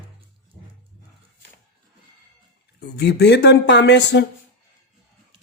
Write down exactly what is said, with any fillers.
વિભેદન પામે છે